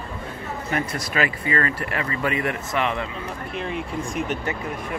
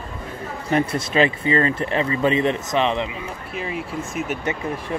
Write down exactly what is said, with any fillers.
meant to strike fear into everybody that it saw them. From up here you can see the deck of the ship.